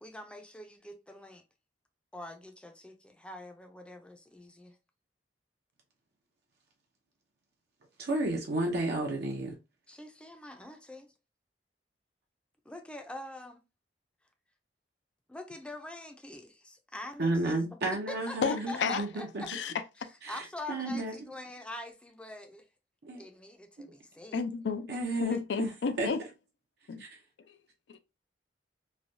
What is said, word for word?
We're going to make sure you get the link or get your ticket. However, whatever is easier. Tori is one day older than you. She's still my auntie. Look at um, look at Doreen kids. I know. I know. I'm sorry, Auntie Gwen, Icy, but it needed to be said.